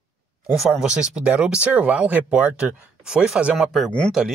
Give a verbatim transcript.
Conforme vocês puderam observar, o repórter foi fazer uma pergunta ali